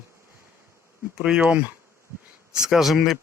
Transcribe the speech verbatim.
прийом, скажімо, не